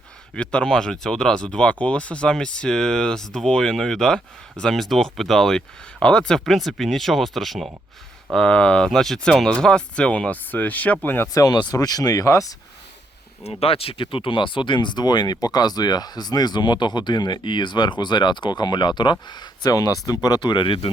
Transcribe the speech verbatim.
відтормажується одразу два колеса замість здвоєної, да? Замість двох педалей. Але це, в принципі, нічого страшного. Е, значить, це у нас газ, це у нас щеплення, це у нас ручний газ. Датчики тут у нас один здвоєний, показує знизу мотогодини і зверху зарядку акумулятора. Це у нас температура рідини.